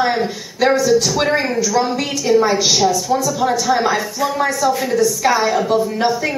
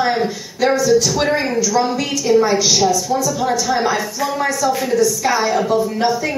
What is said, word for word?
There was a twittering drumbeat in my chest. Once upon a time, I flung myself into the sky above nothing